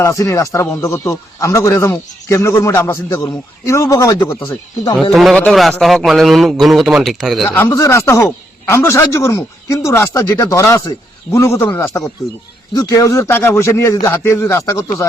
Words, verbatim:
আসিনি রাস্তাটা বন্ধ করতো আমরা করে যাবো কেমনে করবো এটা আমরা চিন্তা করবো এইভাবে বোকা বাধ্য করতেছে কিন্তু রাস্তা হোক মানে গুণগত মান ঠিক থাকে আমরা যদি রাস্তা হোক আমরা সাহায্য করবো কিন্তু রাস্তা যেটা ধরা আছে গুণগত মানে রাস্তা করতে হইব কিন্তু কেউ যদি টাকা পয়সা নিয়ে যদি হাতিয়ে যদি রাস্তা করতে চায়